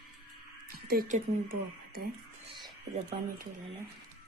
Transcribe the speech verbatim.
ते चटणी पाहत आहे. त्याचं पाणी ठेवलेलं आहे.